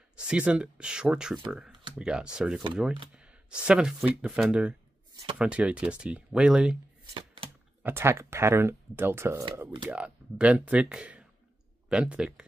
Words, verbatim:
Seasoned Shore Trooper. We got Surgical Droid, seventh Fleet Defender, Frontier A T S T Waylay, Attack Pattern Delta. We got Benthic, Benthic